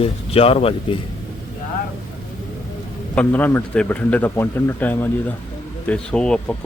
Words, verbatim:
ਚਾਰ ਵੱਜ ਕੇ ਪੰਦਰਾਂ ਮਿੰਟ ਤੇ ਬਠਿੰਡੇ ਦਾ ਪਹੁੰਚਣ ਦਾ ਟਾਈਮ ਆ ਜੀ ਇਹਦਾ। ਤੇ ਸੋ ਆਪਾਂ